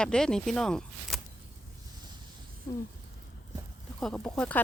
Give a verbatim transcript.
บเด้นี่พี่น้องอืมแล้วค่อยก็บ่ค่อยคัด